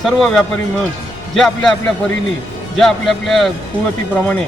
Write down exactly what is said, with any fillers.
सर्व व्यापारी मिळून जे आपल्या आपल्या परीने ज्या आपल्या आपल्या कुवतीप्रमाणे